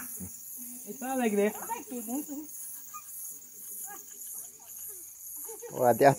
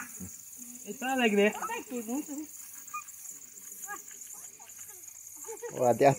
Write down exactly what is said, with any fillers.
Itu lagi deh. Oh, hati-hati.